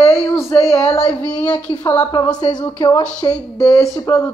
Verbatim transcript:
usei ela e vim aqui falar pra vocês o que eu achei desse produto.